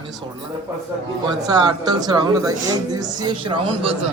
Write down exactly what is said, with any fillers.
सोडला श्रावण होता एक दिवसीय श्रावण बजा